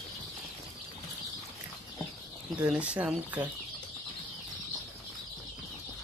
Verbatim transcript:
Dando chamca.